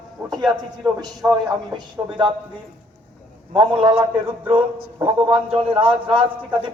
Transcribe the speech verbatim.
উঠিয়াছি চির বিস্ময় আমি বিশ্ববিদাত্রী, মম ললাটে রুদ্র ভগবান জলে রাজ রাজ টিকা